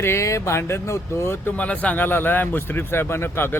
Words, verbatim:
रे भांडत नव्हतो, तुम्हाला सांगायला आलाय मुश्रीफ साहेबांना कागद